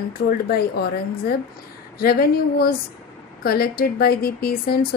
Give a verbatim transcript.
controlled by Aurangzeb. Revenue was collected by the peasants, so